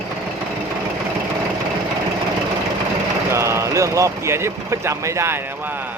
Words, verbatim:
เรื่องรอบเกียร์นี่ผมก็จำไม่ได้นะว่า